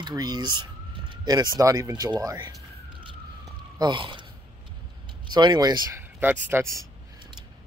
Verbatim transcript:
degrees and it's not even July. Oh, so anyways, that's that's